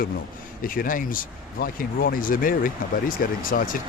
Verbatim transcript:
If your name's Viking Ronnie Zamiri, I bet he's getting excited.